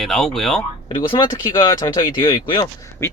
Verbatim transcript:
나오고요. 그리고 스마트 키가 장착이 되어 있고요.